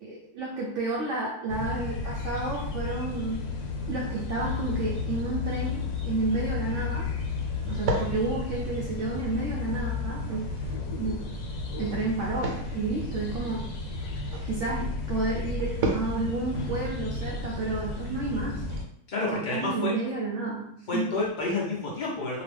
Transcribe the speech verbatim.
eh, los que peor la, la han pasado fueron los que estaban como que en un tren en el medio de la nada, o sea, porque hubo gente que se quedó en el medio de la nada, ¿ah? Pues, el tren paró y listo, es como quizás poder ir a algún pueblo cerca, pero después no hay más. Claro, porque además fue, fue en todo el país al mismo tiempo, ¿verdad?